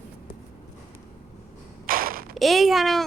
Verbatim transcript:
এইখানেও